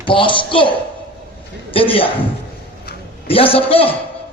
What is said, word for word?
POCSO दे दिया दिया सबको।